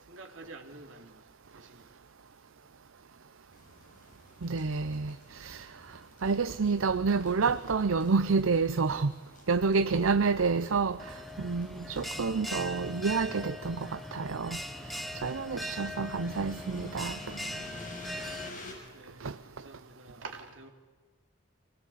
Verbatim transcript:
생각하지 않는 삶이 되십니다. 네, 알겠습니다. 오늘 몰랐던 연옥에 대해서, 연옥의 개념에 대해서 음, 조금 더 이해하게 됐던 것 같아요. 설명해 주셔서 감사했습니다.